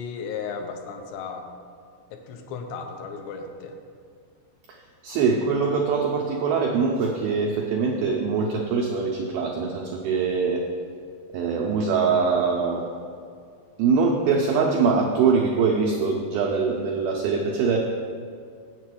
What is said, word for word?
è abbastanza, è più scontato, tra virgolette. Sì, quello che ho trovato particolare comunque è che effettivamente molti attori sono riciclati, nel senso che eh, usa non personaggi ma attori che tu hai visto già nel- nella serie precedente